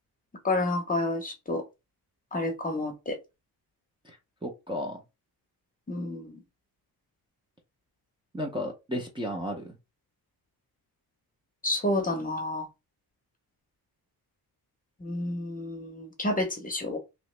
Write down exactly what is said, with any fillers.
だからなんかちょっと、あれかもって。そっか。うん。なんかレシピ案ある？そうだな。うーん、キャベツでしょ。